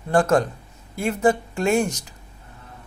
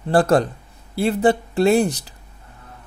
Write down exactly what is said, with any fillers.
knuckle. If the clenched